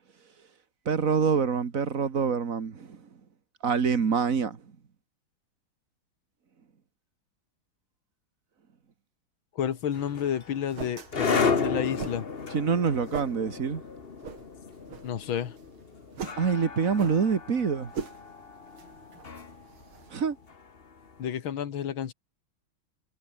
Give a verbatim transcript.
Perro Doberman, perro Doberman. Alemania. ¿Cuál fue el nombre de pila de, de la isla? Si no nos lo acaban de decir. No sé. Ay, le pegamos los dos de pedo. ¿De qué cantante es la canción?